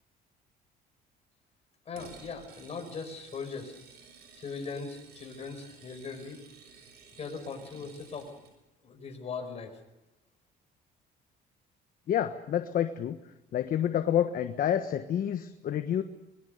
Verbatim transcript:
Uh, yeah, not just soldiers, civilians, children, elderly. They are the consequences of this war life. Yeah, that's quite true. Like if we talk about entire cities reduce